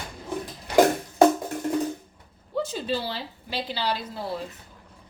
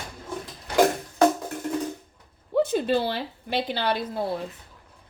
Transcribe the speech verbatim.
What you doing? Making all this noise.